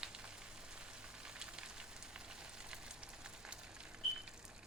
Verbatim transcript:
(no speech)